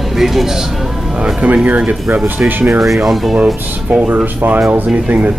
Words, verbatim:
Agents uh, come in here and get to grab their stationery, envelopes, folders, files, anything that